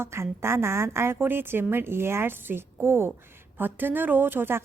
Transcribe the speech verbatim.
간단한 알고리즘을 이해할 수 있고 버튼으로 조작